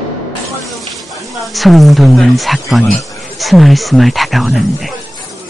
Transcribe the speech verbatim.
소름 돋는 사건이 스멀스멀 다가오는데